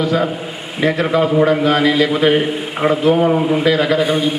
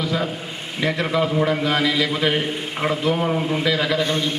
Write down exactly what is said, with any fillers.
sir nature కావచ్చు కూడా కానీ లేకపోతే అక్కడ దోమలు ఉంటుంటే రకరకాల